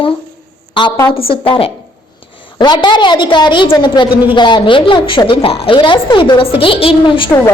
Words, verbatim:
ಆಪಾದಿಸುತ್ತಾರೆ. ಒಟ್ಟಾರೆ ಅಧಿಕಾರಿ ಜನಪ್ರತಿನಿಧಿಗಳ ನಿರ್ಲಕ್ಷ್ಯದಿಂದ ಈ ರಸ್ತೆ ದುರಸ್ತಿಗೆ ಇನ್ನಷ್ಟು